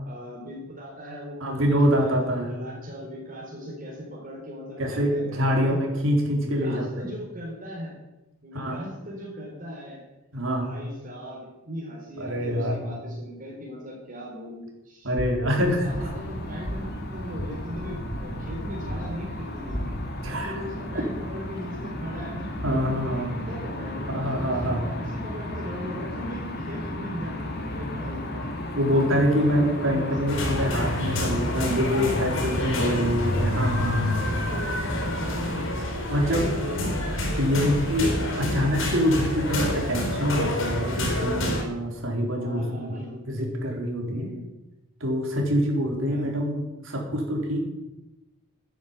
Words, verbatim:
विनोद आता है, वो हाँ, विनोद आता था। नवाचार और विकास उसे कैसे पकड़ के मतलब कैसे लाते थे। झाड़ियों में खींच खींच के ले विकास तो जाते हैं। जो करता है, हाँ। विकास तो जो करता है, हाँ। भाई साहब इतनी हंसी अरे आती है उसकी यार। बातें सुनकर कि मतलब क्या बोलूं। अरे यार। पता नहीं उसका वो पैंट, वो एक तो देखो खेत में झाड़ा नहीं पीटते थे, लेकिन वो उसका पैंट पकड़ के नीचे से खड़ा है, हाँ वो नहीं हाँ पीटता है वो पैंट, हाँ हाँ हाँ उसको हाँ। ऐसे पकड़ के रख रखा है कि खेत भीग जाए, खेत खत्म। वो बोलता है कि मैं पैंट में से मेरे हाथ में कर लेता जो भी है तो उसमें ले लूंगा। हाँ हाँ। और जब ये कि अचानक से उसकी तरफ अटैचमेंट होता है, जब, अ, साहिबा जो हाँ हाँ उसको हाँ। विजिट कर रही होती है, तो सचिव जी बोलते हैं हाँ मैडम सब कुछ तो ठीक।